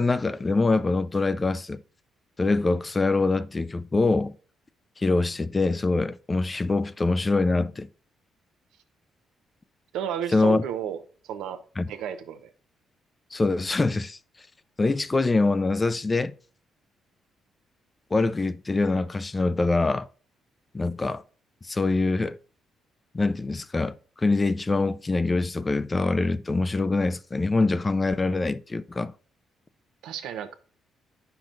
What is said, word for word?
中でもやっぱノットライクアス、どれかがクソ野郎だっていう曲を披露してて、すごい面白い、ヒップホップって面白いなって。人の悪口トークをそんなでかいところで。そうです、そうです。その一個人を名指しで悪く言ってるような歌詞の歌が、なんか、そういう、なんていうんですか、国で一番大きな行事とかで歌われるって面白くないですか？日本じゃ考えられないっていうか。確かになんか、